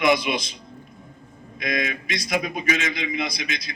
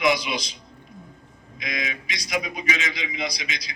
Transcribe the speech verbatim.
razı olsun. Ee, biz tabii bu görevler münasebetiyle